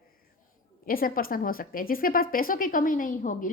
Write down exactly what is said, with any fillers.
ऐसे पर्सन हो सकते हैं जिसके पास पैसों की कमी नहीं होगी